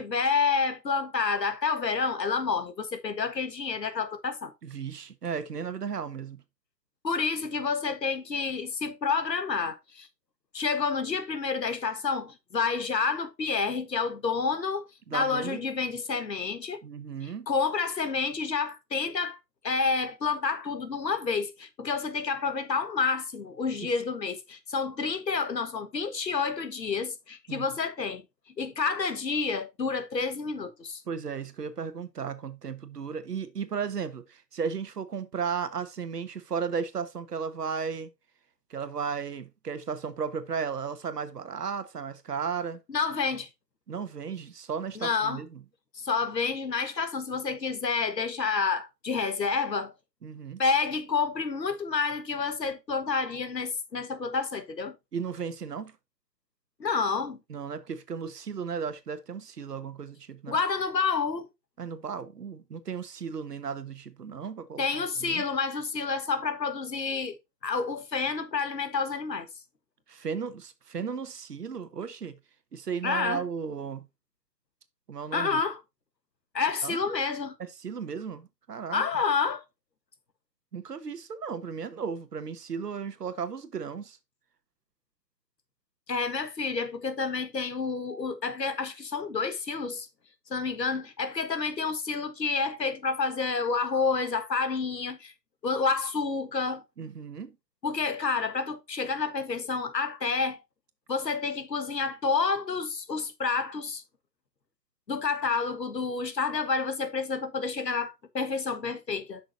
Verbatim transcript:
estiver plantada até o verão, ela morre. Você perdeu aquele dinheiro daquela plantação. Vixe, é que nem na vida real mesmo. Por isso que você tem que se programar. Chegou no dia primeiro da estação, vai já no Pierre, que é o dono da, da loja onde vende semente, uhum. compra a semente e já tenta é, plantar tudo de uma vez, porque você tem que aproveitar ao máximo os dias do mês. São trinta, não, são vinte e oito dias que uhum. você tem. E cada dia dura treze minutos. Pois é, isso que eu ia perguntar, quanto tempo dura. E, e por exemplo, se a gente for comprar a semente fora da estação que ela vai... que ela vai, que é a estação própria para ela, ela sai mais barata, sai mais cara? Não vende. Não vende? Só na estação Não, mesmo? Só vende na estação. Se você quiser deixar de reserva, uhum. pegue e compre muito mais do que você plantaria nesse, nessa plantação, entendeu? E não vence, não? Não. Não, né? Porque fica no silo, né? Eu acho que deve ter um silo, alguma coisa do tipo, né? Guarda no baú. Ah, no baú? Não tem um silo nem nada do tipo, não? Pra tem o silo, mas o silo é só para produzir... o feno para alimentar os animais. Feno, feno no silo? Oxi, isso aí não ah. é o... Como é o nome? Uhum. É ah, silo mesmo. É silo mesmo? Caraca. Uhum. Nunca vi isso não, pra mim é novo. Pra mim silo a gente colocava os grãos. É, minha filha, é porque também tem o... o é porque acho que são dois silos, se não me engano. É porque também tem um silo que é feito para fazer o arroz, a farinha... o açúcar. Uhum. Porque, cara, pra tu chegar na perfeição, até você ter que cozinhar todos os pratos do catálogo do Stardew Valley, você precisa pra poder chegar na perfeição perfeita.